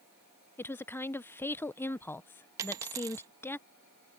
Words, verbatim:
It was a kind of fatal impulse that seemed death